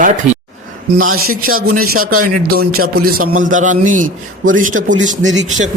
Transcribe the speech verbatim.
नाशिकच्या गुन्हे शाखा युनिट दोनच्या पोलीस अंमलदारांनी वरिष्ठ पोलीस निरीक्षक